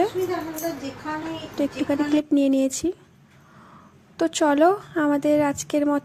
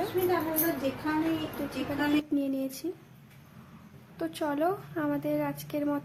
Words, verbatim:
একটুখানি ক্লিপ নিয়ে নিয়েছি। তো চলো আমাদের আজকের মতো